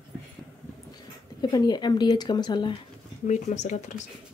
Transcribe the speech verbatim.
ये बन ये एम डी एच का मसाला है, मीट मसाला थोड़ा सा।